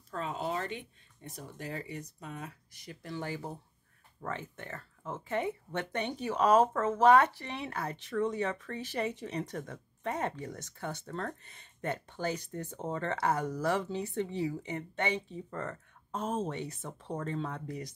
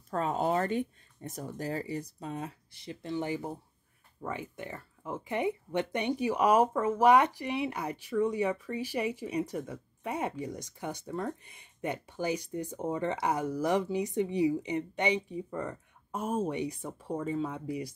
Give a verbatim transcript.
priority. And so there is my shipping label right there. Okay, but thank you all for watching. I truly appreciate you. And to the fabulous customer that placed this order, I love me some you, and thank you for always supporting my business.